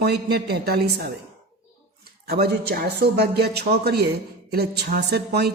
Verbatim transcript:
Point ને તેતાલીસ આવે. આ બાજુ ચારસો ભાગ્યા છ કરીએ એટલે છાસઠ પોઈન્ટ